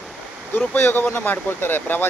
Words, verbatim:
ದುರುಪಯೋಗವನ್ನು ಮಾಡ್ಕೊಳ್ತಾರೆ. ಪ್ರವಾಸಿ